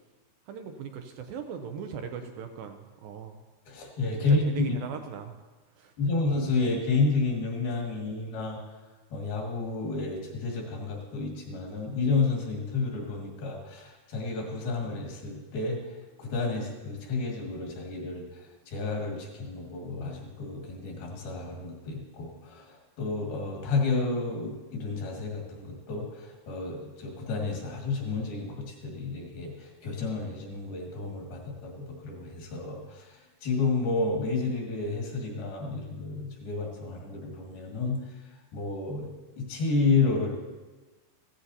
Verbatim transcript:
하는 거 보니까 진짜 생각보다 너무 잘해가지고 약간 어 예, 진짜 재능이 대단하구나. 이정우 선수의 개인적인 역량이나 어, 야구의 전체적 감각도 있지만은 이정우 선수 인터뷰를 보니까 자기가 부상을 했을 때 구단에서 그 체계적으로 자기를 재활을 시키는 거 보고 아주 그 굉장히 감사하는 것도 있고 또 어, 타격 이런 자세 같은 것도 어, 저 구단에서 아주 전문적인 코치들이 이렇게 교정을 해주는 거에 도움을 받았다고도 그러고 해서 지금 뭐 메이저리그의 해설이나 이런 중계 방송하는 것을 보면은 뭐 이치로를